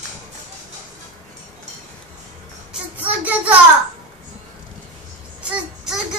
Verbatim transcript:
这这个。